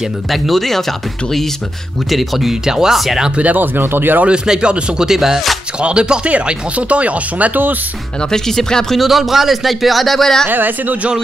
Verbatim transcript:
aime bagnoder, hein, faire un peu de tourisme, goûter les produits du terroir, si elle a un peu d'avance bien entendu. Alors le sniper de son côté, bah, c'est croire de portée, alors il prend son temps, il range son matos. Ah, n'empêche qu'il s'est pris un pruneau dans le bras, le sniper, ah bah voilà. Eh ouais, c'est notre Jean-Louis.